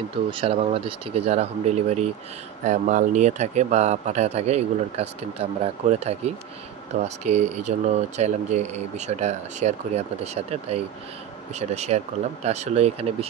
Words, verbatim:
কিন্তু সারা বাংলাদেশ থেকে যারা হোম ডেলিভারি মাল নিয়ে থাকে বা পাঠায় থাকে এগুলোর কাজ কিন্তু আমরা করে থাকি। তো আজকে এই জন্য চাইলাম যে এই বিষয়টা শেয়ার করি আপনাদের সাথে, তাই বিষয়টা শেয়ার করলাম। তা আসলে এখানে